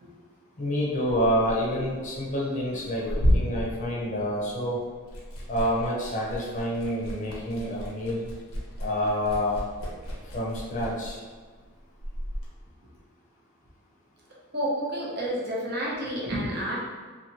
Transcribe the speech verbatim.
Me too. Uh, even simple things like cooking, I find uh, so uh, much satisfying making a meal uh, from scratch. Oh, cooking is definitely an art.